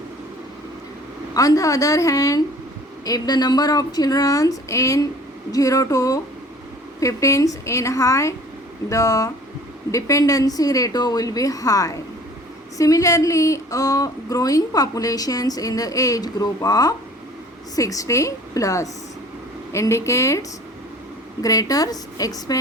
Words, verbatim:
On the other hand, if the number of children in zero to fifteen is high, the dependency ratio will be high. Similarly, a growing populations in the age group of sixty plus indicates greater expense